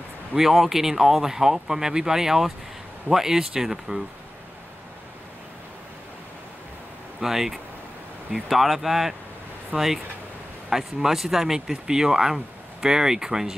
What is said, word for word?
we all getting all the help from everybody else. What is there to prove? Like, you thought of that? It's like, as much as I make this video, I'm very cringy.